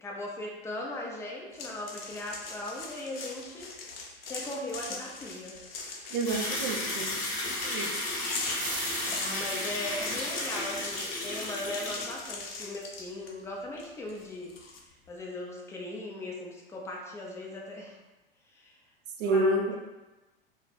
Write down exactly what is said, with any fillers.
acabou afetando a gente na nossa criação e aí a gente recorreu à terapia. Exatamente. Mas é muito legal, assim, tema, eu gosto bastante de filme assim, gosto também de filme de, às vezes, outros crimes, assim, psicopatia, às vezes até. Sim.